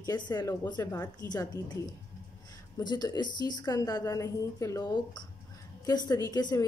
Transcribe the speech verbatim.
कैसे लोगों से बात की जाती थी। मुझे तो इस चीज़ का अंदाज़ा नहीं कि लोग किस तरीके से